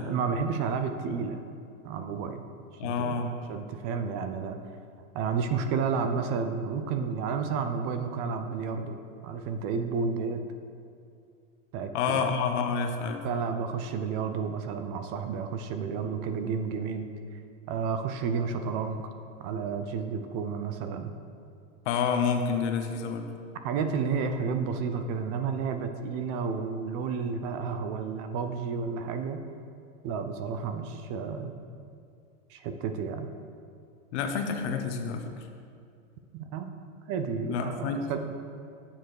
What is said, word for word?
ما بحبش الالعاب التقيله على الموبايل عشان اه عشان تفهم يعني. انا انا ما عنديش مشكله العب مثلا، ممكن يعني مثلا على الموبايل ممكن العب بلياردو، عارف انت ايه بول ديت بتاعت. اه اه اه عارف ممكن عارف العب اخش بلياردو مثلا مع صاحبي، اخش بلياردو كده جيم جيمين، اخش جيم شطرنج على تشيز دوت كوم مثلا. اه ممكن دي لذيذة برضه. حاجات اللي هي حاجات بسيطة كده، انما لعبة تقيلة ولول بقى ولا بابجي ولا حاجة، لا بصراحة مش مش حتتي يعني. لا فايتك حاجات لذيذة على فكرة. آه، عادي. لا فايتك.